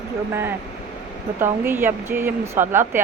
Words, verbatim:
जो मैं बताऊंगी। अब ये मसाला तैयार